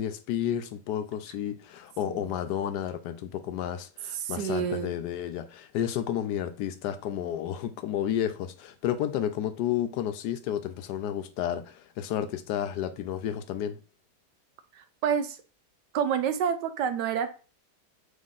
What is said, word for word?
Spears un poco, sí, o, o Madonna de repente un poco más, más antes Sí. de, de ella. Ellos son como mis artistas como, como viejos. Pero cuéntame, ¿cómo tú conociste o te empezaron a gustar esos artistas latinos viejos también? Pues como en esa época no era